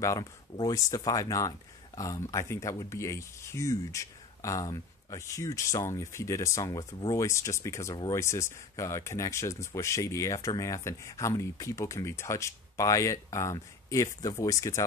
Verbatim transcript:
about him, Royce the five nine. Um, I think that would be a huge, um, a huge song if he did a song with Royce, just because of Royce's uh, connections with Shady Aftermath and how many people can be touched by it um, if the voice gets out.